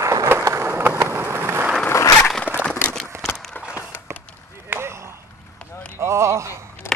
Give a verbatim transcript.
Oh.